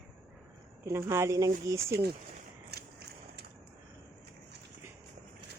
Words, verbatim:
Tinanghali ng gising.